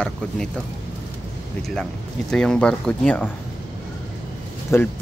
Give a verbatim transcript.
barcode nito. Wait lang. Ito yung barcode niya, oh. twelve